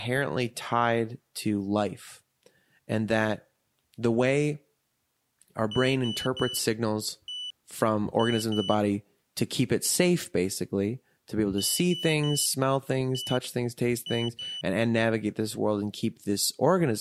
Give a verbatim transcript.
inherently tied to life, and that the way our brain interprets signals from organisms in the body to keep it safe, basically, to be able to see things, smell things, touch things, taste things, and, and navigate this world and keep this organism